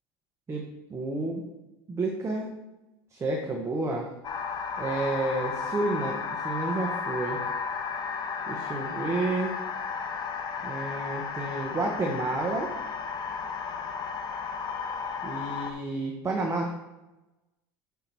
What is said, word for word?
República Tcheca, boa. É, Suriname, Suriname já foi. Deixa eu ver. É, tem Guatemala e Panamá.